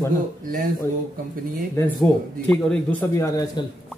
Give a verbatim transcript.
Lens गो company है, lens गो, ठीक। और एक दूसरा भी आ रहा है आजकल